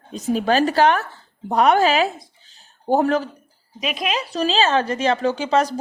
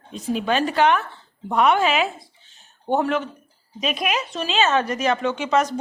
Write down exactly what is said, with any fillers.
इस निबंध का भाव है वो हम लोग देखें, सुनिए। और यदि आप लोग के पास